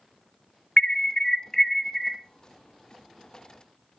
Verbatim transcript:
(no speech)